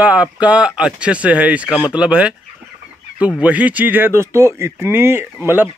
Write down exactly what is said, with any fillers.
आपका अच्छे से है, इसका मतलब है। तो वही चीज़ है दोस्तों, इतनी मतलब